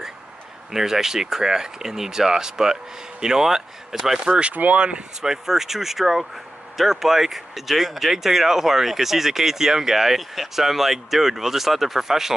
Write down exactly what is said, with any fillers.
and there's actually a crack in the exhaust. But you know what? It's my first one. It's my first two-stroke dirt bike. Jake, Jake took it out for me because he's a K T M guy. Yeah. So I'm like, dude, we'll just let the professional